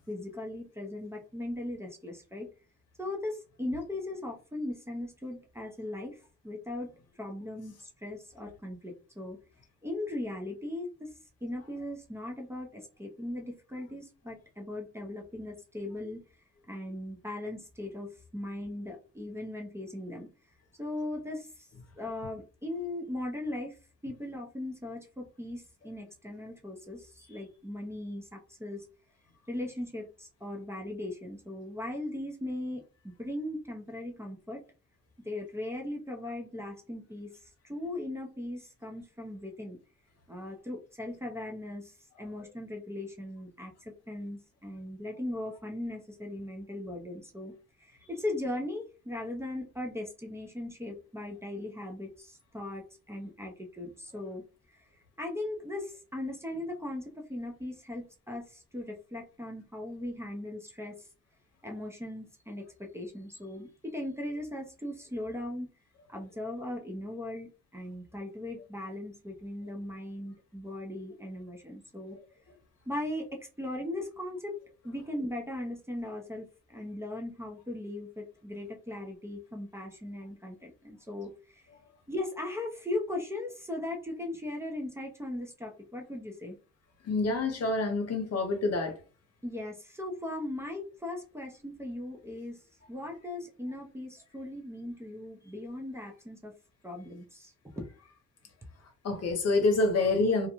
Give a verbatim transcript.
physically present but mentally restless, right? So, this inner peace is often misunderstood as a life without problem, stress, or conflict. So, in reality, this inner peace is not about escaping the difficulties but about developing a stable and balanced state of mind even when facing them. So, this uh, in modern life, people often search for peace in external sources like money, success, relationships, or validation. So, while these may bring temporary comfort, they rarely provide lasting peace. True inner peace comes from within. Uh, through self awareness, emotional regulation, acceptance, and letting go of unnecessary mental burdens. So, it's a journey rather than a destination shaped by daily habits, thoughts, and attitudes. So, I think this understanding the concept of inner peace helps us to reflect on how we handle stress, emotions, and expectations. So it encourages us to slow down, observe our inner world, and cultivate balance between the mind, body, and emotions. So by exploring this concept, we can better understand ourselves and learn how to live with greater clarity, compassion, and contentment. So yes, I have few questions so that you can share your insights on this topic. What would you say? Yeah, sure. I'm looking forward to that. Yes. So for my first question for you is what does inner peace truly mean to you beyond the absence of problems? Okay, so it is a very